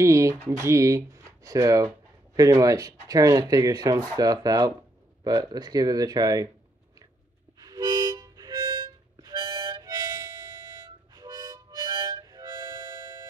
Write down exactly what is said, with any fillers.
P G, so pretty much trying to figure some stuff out, but let's give it a try.